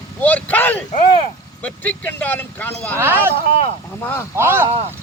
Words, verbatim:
ஓர் கால் வெற்றி கண்டாலும் காணுவார். ஆமா